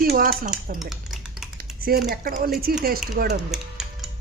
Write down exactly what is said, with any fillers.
ఈ వాసన వస్తుంది. సేమ్ ఎక్కడో లిచి టేస్ట్ కూడా ఉంది.